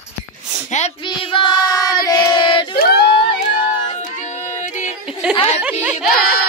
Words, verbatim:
Happy birthday to you, Judy. Happy birthday.